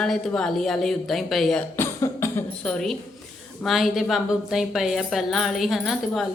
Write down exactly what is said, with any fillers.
ਵਾਲੇ ਦੀਵਾਲੀ ਵਾਲੇ ਉੱਦਾਂ ਹੀ ਪਏ ਆ ਸੌਰੀ ਮਾਈ ਦੇ ਬੰਬ ਉੱਦਾਂ ਹੀ ਪਏ ਆ ਪਹਿਲਾਂ ਵਾਲੇ ਹੈ ਨਾ ਦੀਵਾਲੀ